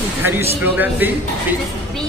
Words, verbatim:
How do you spell that, B? B